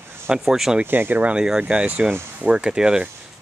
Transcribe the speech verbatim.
unfortunately we can't get around the yard guys doing work at the other